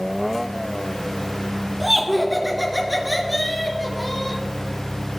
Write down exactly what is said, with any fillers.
(no speech)